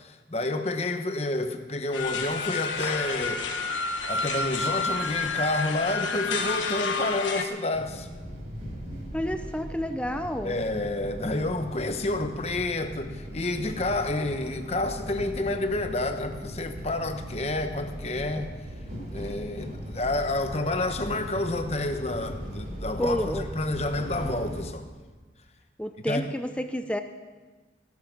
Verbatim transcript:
Daí eu peguei, eh, peguei um avião, fui até, até Belo Horizonte, aluguei um carro lá e depois fui voltando parando nas cidades. Olha só que legal! É, daí eu conheci Ouro Preto e de carro, e carro você também tem mais liberdade, né? Porque você para onde quer, quando quer. É, a, a, o trabalho era só marcar os hotéis na, da volta, fazer o planejamento da volta só. O e tempo daí, que você quiser.